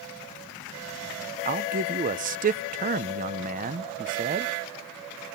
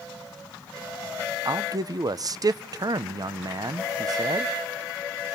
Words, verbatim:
"I'll give you a stiff term, young man," he said.